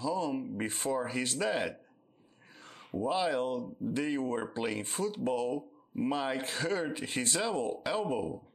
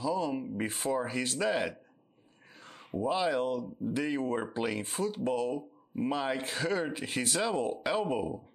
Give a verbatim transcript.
home before his dad. While they were playing football, Mike hurt his elbow.